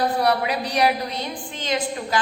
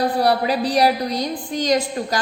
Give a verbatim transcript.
આપણે B R two in C H two